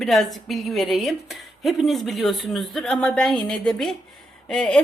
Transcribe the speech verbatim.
Birazcık bilgi vereyim. Hepiniz biliyorsunuzdur ama ben yine de bir e,